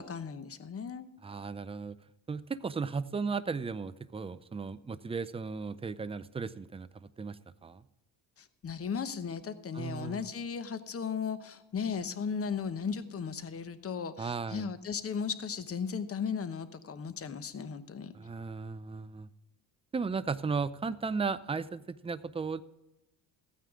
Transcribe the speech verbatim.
わかんないんですよね。ああ、なるほど。その結構その発音のあたりでも結構そのモチベーションの低下になるストレスみたいなの溜まってましたか？なりますね。だってね、同あじ発音をね、そんなの何十分もされると、え、はい。私もしかして全然ダメなのとか思っちゃいますね、ほんとに。うんうんうんうん。でもなんかその簡単な挨拶的なこと